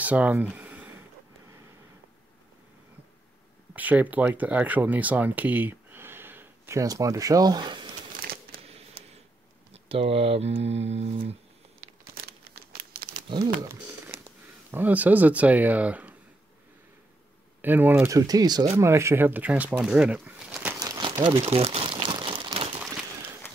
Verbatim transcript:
Nissan shaped like the actual Nissan key transponder shell. So, um, well, it says it's a uh, N one oh two T, so that might actually have the transponder in it. That'd be cool.